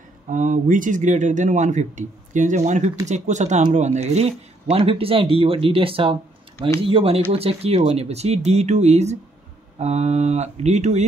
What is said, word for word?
which is greater than one fifty के भन्छ one fifty चाहिँ को छ त हाम्रो भन्दाखेरि one fifty चाहिँ डी डी डेस छ भनेपछि यो भनेको चाहिँ के हो भनेपछि d two is d two